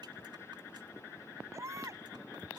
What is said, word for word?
(no speech)